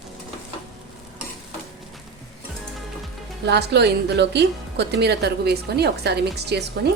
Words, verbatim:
లాస్ట్లో ఇందులోకి కొత్తిమీర తరుగు వేసుకొని ఒకసారి మిక్స్ చేసుకొని